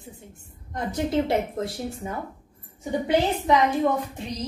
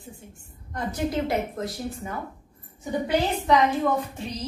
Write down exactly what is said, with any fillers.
Exercise. Objective type questions now. So the place value of three